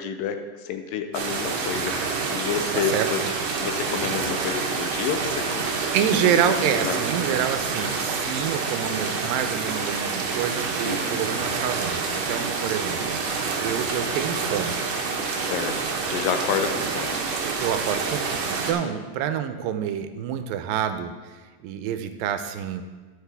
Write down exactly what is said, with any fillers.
É sempre a mesma coisa. E Tá você certo? você come a mesma coisa todo dia? Em geral era, em geral assim, se eu como a mes mais ou menos a mesma coisa, o problema tá lá. Então, por exemplo, eu eu tenho fome, Certo, você já acorda com fome. eu acordo com fome. Então, para não comer muito errado e evitar, assim